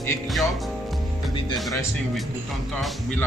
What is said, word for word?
Egg yolk will be the dressing we put on top. We